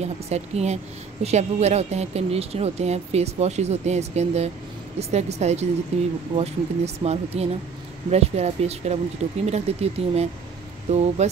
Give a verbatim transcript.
यहाँ पे सेट किए हैं। तो शैम्पू वगैरह होते हैं, कंडीशनर होते हैं, फेस वॉशेस होते हैं इसके अंदर, इस तरह की सारी चीज़ें जितनी भी वॉशरूम के अंदर इस्तेमाल होती हैं ना, ब्रश वगैरह पेस्ट वगैरह उनकी टोकरी में रख देती होती हूँ मैं। तो बस